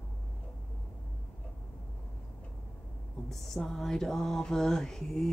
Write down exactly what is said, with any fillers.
on the side of a hill.